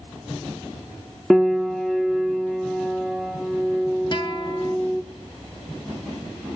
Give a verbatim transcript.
(no speech)